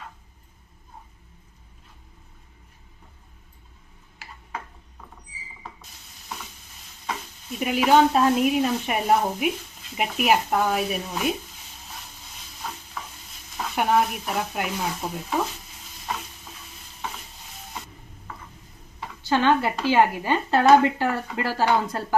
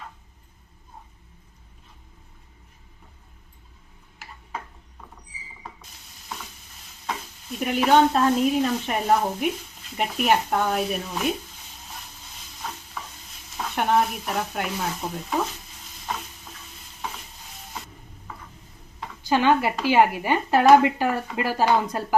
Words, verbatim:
ಇದರಲ್ಲಿರುವಂತಹ ನೀರಿನ ಅಂಶ ಎಲ್ಲ ಹೋಗಿ ಗಟ್ಟಿ ಆಗ್ತಾ ಇದೆ ನೋಡಿ. ಚೆನ್ನಾಗಿ ಈ ಥರ ಫ್ರೈ ಮಾಡ್ಕೋಬೇಕು. ಚೆನ್ನಾಗಿ ಗಟ್ಟಿಯಾಗಿದೆ. ತಳ ಬಿಟ್ಟ ಬಿಡೋ ಥರ ಒಂದು ಸ್ವಲ್ಪ